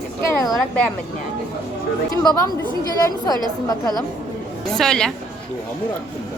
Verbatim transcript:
Genel olarak beğenmedim yani. Şimdi babam düşüncelerini söylesin bakalım. Söyle. Şu hamur hakkında.